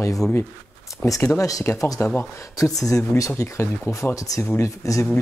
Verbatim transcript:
évoluer. Mais ce qui est dommage, c'est qu'à force d'avoir toutes ces évolutions qui créent du confort, toutes ces évolu évolutions